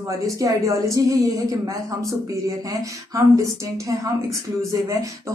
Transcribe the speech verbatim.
उसकी आइडियोलॉजी ही ये है कि मैं हम सुपीरियर हैं, हम डिस्टिंक्ट हैं, हम एक्सक्लूसिव हैं। तो